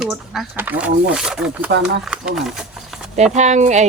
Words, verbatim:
สุดนะคะเอาเอางวดงวดที่ผ่านมาต้องหันแต่ทางไอ้